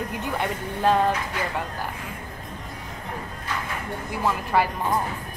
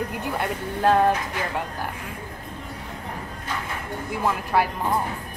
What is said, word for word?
If you do, I would love to hear about them. We want to try them all.